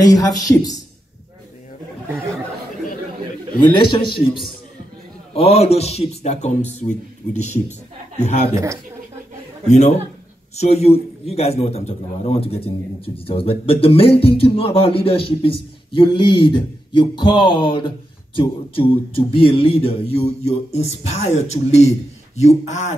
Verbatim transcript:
you have ships. Relationships, all those ships that comes with, with the ships, you have them. You know? So you you guys know what I'm talking about. I don't want to get in, into details. But, but the main thing to know about leadership is you lead. You're called to, to, to be a leader. You, you're inspired to lead. You are